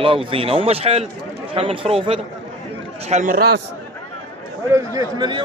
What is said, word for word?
الله زينه. هما شحال شحال من خروف هذا؟ شحال من راس؟